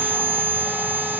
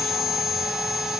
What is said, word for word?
(no speech)